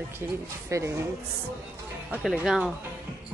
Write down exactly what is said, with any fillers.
Aqui diferentes. Olha que legal.